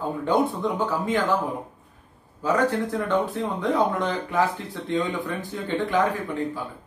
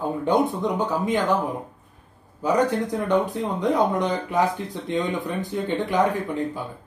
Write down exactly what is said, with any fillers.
அவங்க டவுட்ஸ் வந்து ரொம்ப கம்மியாக தான் வரும். வர சின்ன சின்ன டவுட்ஸையும் வந்து அவங்களோட கிளாஸ் டீச்சர்ட்டையோ இல்லை ஃப்ரெண்ட்ஸையோ கேட்டு கிளாரிஃபை பண்ணியிருப்பாங்க.